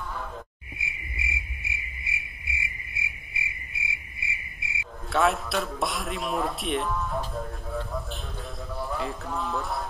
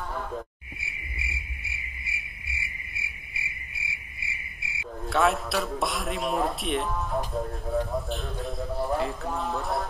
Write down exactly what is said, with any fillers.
काय तर भारी मूर्ती आहे, एक नंबर.